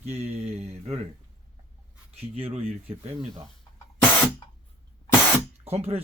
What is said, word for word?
기를 기계로 이렇게 뺍니다. 컴프레셔